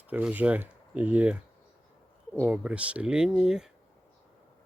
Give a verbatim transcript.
Це вже є обриси лінії.